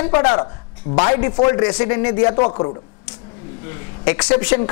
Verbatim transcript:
पढ़ा रहा, by default resident ने दिया तो अक्रूड, एक्सेप्शन